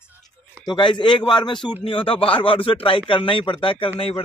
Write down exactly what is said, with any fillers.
तो गाइज एक बार में सूट नहीं होता, बार बार उसे ट्राई करना ही पड़ता है करना ही पड़ता है